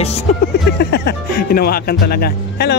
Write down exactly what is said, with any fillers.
Hinawakan talaga. Hello!